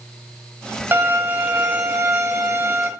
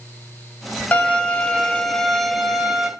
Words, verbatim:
(no speech)